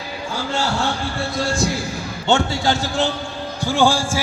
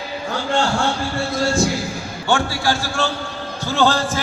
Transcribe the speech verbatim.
আমরা হাত দিতে চলেছি। ভর্তি কার্যক্রম শুরু হয়েছে।